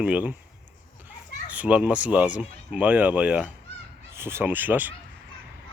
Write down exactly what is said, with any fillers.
Bilmiyorum. Sulanması lazım. Baya baya susamışlar.